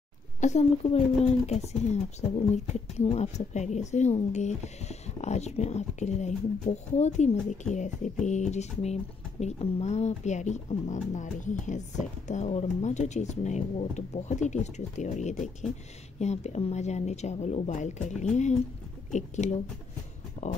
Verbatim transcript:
अस्सलाम वालेकुम एवरीवन, कैसे हैं आप सब। उम्मीद करती हूँ आप सब खैरियत से होंगे। आज मैं आपके लिए लाई हूँ बहुत ही मज़े की रेसिपी, जिसमें मेरी अम्मा, प्यारी अम्मा बना रही हैं ज़र्दा। और अम्मा जो चीज़ बनाए वो तो बहुत ही टेस्टी होती है। और ये देखें, यहाँ पे अम्मा जान ने चावल उबाल कर लिए हैं एक किलो। और